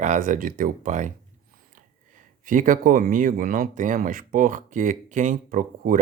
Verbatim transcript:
casa de teu pai. Fica comigo, não temas, porque quem procura